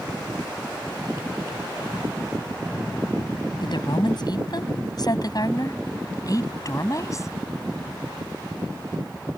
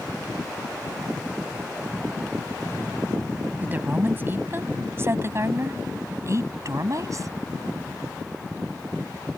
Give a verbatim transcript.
Did the Romans eat them? Said the gardener. Eat dormice?